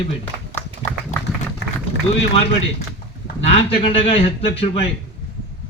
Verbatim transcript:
ಭೂಮಿ ಮಾಡಬೇಡಿ. ನಾನು ತಗೊಂಡಾಗ ಹತ್ತು ಲಕ್ಷ ರೂಪಾಯಿ